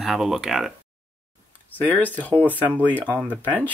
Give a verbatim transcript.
have a look at it. So here's the whole assembly on the bench.